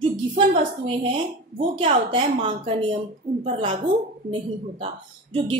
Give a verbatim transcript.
जो गिफन वस्तुएं हैं वो क्या होता है, मांग का नियम उन पर लागू नहीं होता। जो